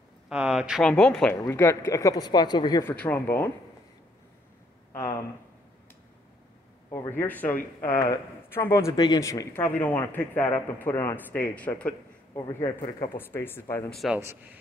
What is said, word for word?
Uh, trombone player. We've got a couple spots over here for trombone. Um, over here. So uh, trombone's a big instrument. You probably don't want to pick that up and put it on stage. So I put over here, I put a couple spaces by themselves.